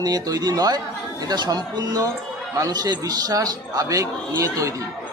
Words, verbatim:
নিয়ে তৈরি নয়, এটা সম্পূর্ণ মানুষের বিশ্বাস আবেগ নিয়ে তৈরি।